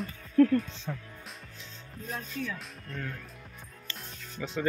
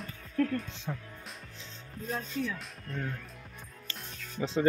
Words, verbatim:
Bilang sih ya. Hmm.